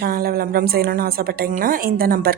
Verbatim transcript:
சேனலை விளம்பரம் செய்யணும்னு ஆசைப்பட்டீங்கன்னா இந்த நம்பர்